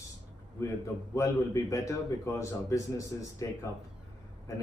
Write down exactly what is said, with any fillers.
we, the world will be better because our businesses take up